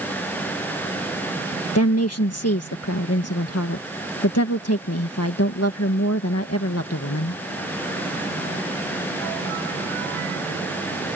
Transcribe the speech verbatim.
Damnation seize the proud, insolent heart. The devil take me if I don't love her more than I ever loved a woman.